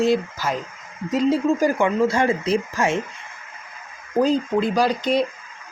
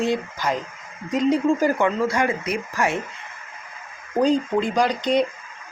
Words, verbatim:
দেব ভাই, দিল্লি গ্রুপের কর্ণধার দেব ভাই ওই পরিবারকে